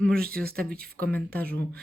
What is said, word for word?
możecie zostawić w komentarzu